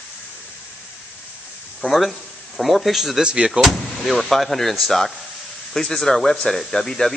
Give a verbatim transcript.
For more, for more pictures of this vehicle, there were five hundred in stock, please visit our website at w w w